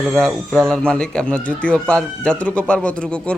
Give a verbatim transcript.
উপরালার মালিক, আমরা যদিও পার যতটুকু পারবো ততটুকু করব।